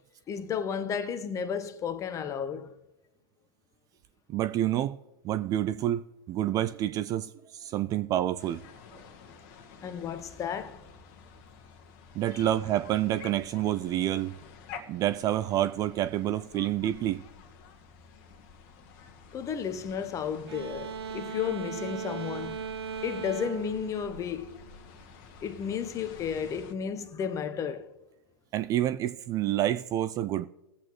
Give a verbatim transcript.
is the one that is never spoken aloud. But you know what beautiful? Goodbyes teaches us something powerful. And what's that? That love happened, the connection was real. That's our heart were capable of feeling deeply. To the listeners out there, if you're missing someone, it doesn't mean you're weak. It means you cared. It means they mattered. And even if life was a good